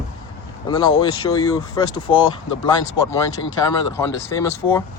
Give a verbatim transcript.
And then I'll always show you, first of all, the blind spot monitoring camera that Honda is famous for.